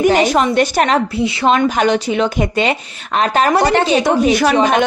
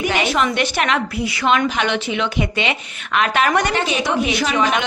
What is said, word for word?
দিনের সন্দেশটা না ভীষণ ভালো ছিল খেতে, আর তার মধ্যে আমি খেতেও ভীষণ ভালো